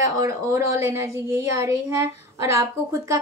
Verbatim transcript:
और overall energy यही आ रही है और आपको खुद का